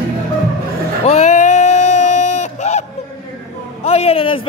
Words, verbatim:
¡Oye! ¡Ahí viene el